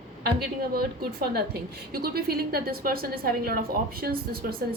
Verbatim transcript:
I'm getting a word good for nothing. You could be feeling that this person is having a lot of options, this person is